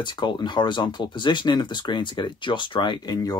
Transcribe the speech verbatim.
vertical and horizontal positioning of the screen to get it just right in your